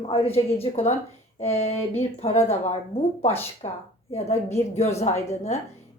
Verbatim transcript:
Ayrıca gelecek olan e, bir para da var. Bu başka ya da bir göz aydını.